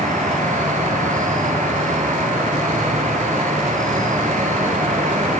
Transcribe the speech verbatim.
(no speech)